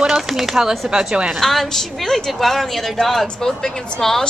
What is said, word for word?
What else can you tell us about Joanna? Um, she really did well on the other dogs, both big and small.